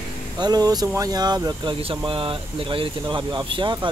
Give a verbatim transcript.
Halo semuanya, balik lagi sama balik lagi di channel Habib Afsyah.